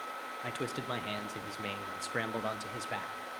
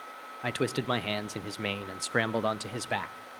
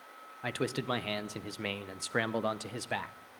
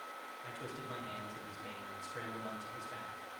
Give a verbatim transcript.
I twisted my hands in his mane and scrambled onto his back,